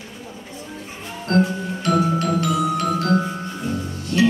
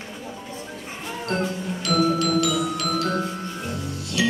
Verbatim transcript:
(no speech)